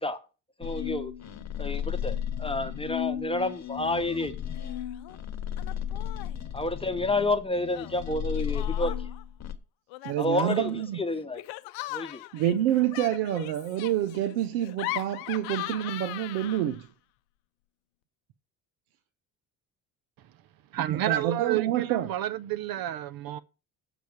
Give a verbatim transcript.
ഇതാ നോക്കിയോ ഇവിടുത്തെ നിര നിരണം ആ ഏരിയയിൽ അവിടുത്തെ വീണ ജോർജിനെതിരെ നിൽക്കാൻ പോകുന്നത് എബിനോർക്കി വെല്ലുവിളിച്ച കാര്യം പറഞ്ഞ ഒരു കെ പി സി പാർട്ടി കൊടുത്തില്ലെന്നും പറഞ്ഞ് വെല്ലുവിളിച്ചു. അങ്ങനെ വളരത്തില്ല.